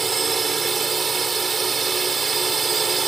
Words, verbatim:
(no speech)